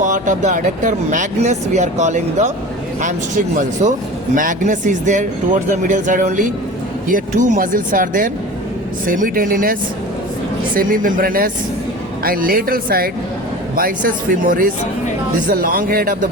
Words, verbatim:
Part of the adductor magnus we are calling the hamstring muscle. So magnus is there towards the middle side only. Here two muscles are there, semitendinous, semimembranous, and lateral side biceps femoris. This is the long head of the